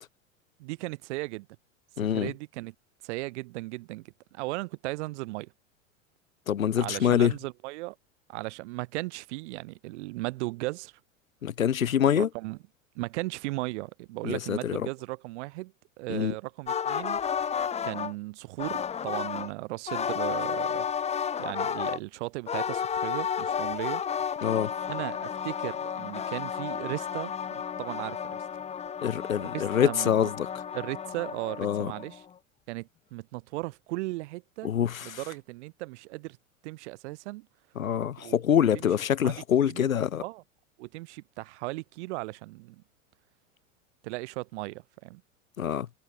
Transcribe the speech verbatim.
دي كانت سيئه جدا. السفريه امم دي كانت سيئه جدا جدا جدا. اولا كنت عايز انزل ميه، طب ما نزلتش ميه علشان ليه؟ انزل ميه علشان ما كانش فيه يعني المد والجزر ما كانش فيه ميه. رقم. ما كانش فيه ميه، بقول يا لك ساتر المد يا رب. والجزر رقم واحد. امم آه رقم اتنين كان صخور. طبعا راس سدر آه، يعني ال- الشواطئ بتاعتها صخريه مش رمليه. اه انا افتكر ان كان في ريستا. طبعا عارف الريستا. ال... ال... ريستا الريتسا م... قصدك؟ الريتسا اه الريتسا اه. معلش. كانت متنطوره في كل حته اوف. لدرجه ان انت مش قادر تمشي اساسا. اه، و... حقول، هي بتبقى في وتمشي شكل حوالي حقول كيلو. كده. اه وتمشي بتاع حوالي كيلو علشان تلاقي شويه ميه، فاهم. اه.